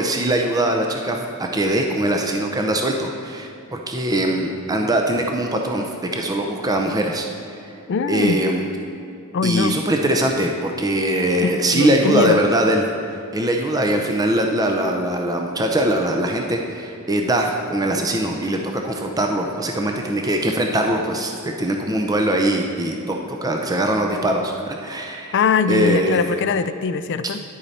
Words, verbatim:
Sí le ayuda a la chica a que dé con el asesino que anda suelto, porque anda, tiene como un patrón de que solo busca mujeres. Mm. Eh, oh, y no. súper interesante, porque sí le ayuda, de verdad, él, él le ayuda y al final la, la, la, la, la muchacha, la, la, la gente eh, da con el asesino y le toca confrontarlo, básicamente tiene que, que enfrentarlo, pues tiene como un duelo ahí y to, toca, se agarran los disparos. Ah, ya, eh, claro, porque era detective, ¿cierto?